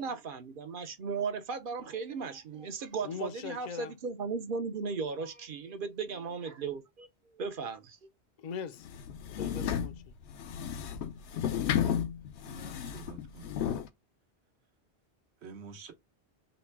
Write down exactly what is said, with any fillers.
نفهمیدم. مش معرفت برام خیلی مشهور، مثل گادفادری حرف زدی که هنوز نمیدونه یاراش کی. اینو بهت بگم حامد لو. بفرمایید. مرسی. به مش